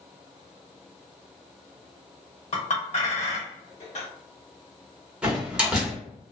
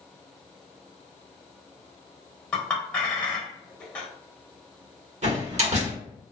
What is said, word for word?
(no speech)